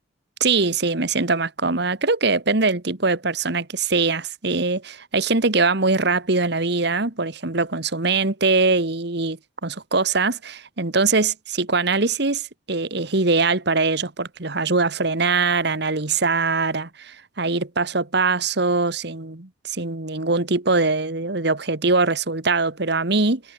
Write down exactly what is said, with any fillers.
Sí, sí, me siento más cómoda. Creo que depende del tipo de persona que seas. Eh, hay gente que va muy rápido en la vida, por ejemplo, con su mente y con sus cosas. Entonces, psicoanálisis eh, es ideal para ellos porque los ayuda a frenar, a analizar, a, a ir paso a paso, sin, sin ningún tipo de, de de objetivo o resultado. Pero a mí